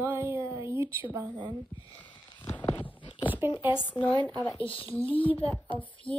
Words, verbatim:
neue YouTuberin. Ich bin erst neun, aber ich liebe auf jeden